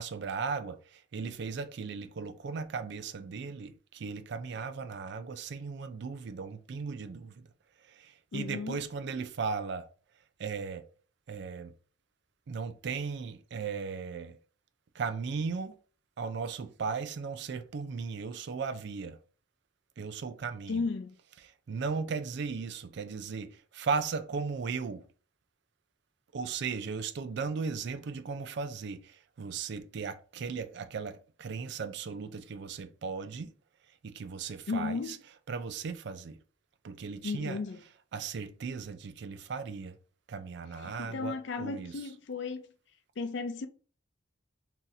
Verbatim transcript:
sobre a água, ele fez aquilo, ele colocou na cabeça dele que ele caminhava na água sem uma dúvida, um pingo de dúvida. E uhum. depois quando ele fala, é, é, não tem é, caminho ao nosso Pai se não ser por mim, eu sou a via, eu sou o caminho. Uhum. Não quer dizer isso, quer dizer, faça como eu. Ou seja, eu estou dando o exemplo de como fazer. Você ter aquele, aquela crença absoluta de que você pode e que você faz uhum. para você fazer. Porque ele tinha Entendi. a certeza de que ele faria caminhar na água. Então acaba que foi, percebe-se